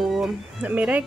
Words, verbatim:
तो मेरा एक